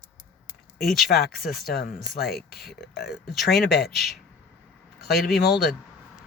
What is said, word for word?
H V A C systems, like, uh, train a bitch. Clay to be molded.